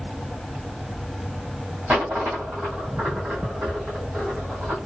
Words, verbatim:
(no speech)